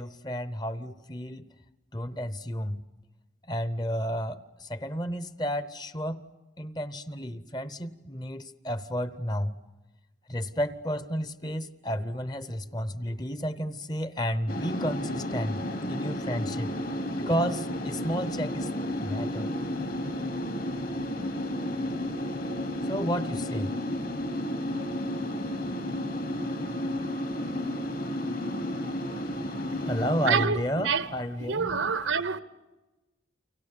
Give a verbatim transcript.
friend how you feel, don't assume. And uh, second one is that show up intentionally. Friendship needs effort now. Respect personal space, everyone has responsibilities, I can say. And be consistent in your friendship because small check is matter. So what you say? Hello, are I you would there? like, Are you yeah, here? I would